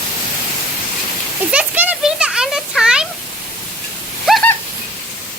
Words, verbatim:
Is this gonna be the end of time?